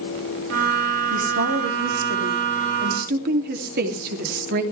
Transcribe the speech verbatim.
He swallowed it wistfully, and stooping his face to the spring